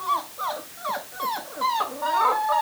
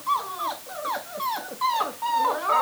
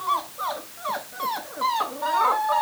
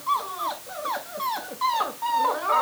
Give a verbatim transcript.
(no speech)